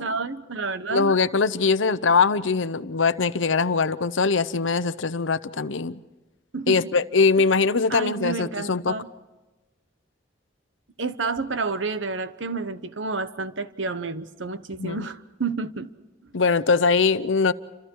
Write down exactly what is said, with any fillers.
¿sabes? La verdad, Lo ¿no? jugué con los chiquillos en el trabajo y yo dije, "No, voy a tener que llegar a jugarlo con Sol y así me desestreso un rato también. Y, espe- y me imagino que usted Ay, también se sí, me desestresó un poco. encantó. Estaba súper aburrida, de verdad que me sentí como bastante activa, me gustó muchísimo. Ujú. Bueno, entonces ahí no